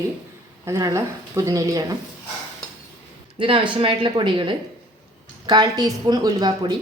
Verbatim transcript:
അതിനുള്ള പുതിനയിലയാണ്. ഇതിനാവശ്യമായിട്ടുള്ള പൊടികൾ: കാൽ ടീസ്പൂൺ ഉലുവാപ്പൊടി,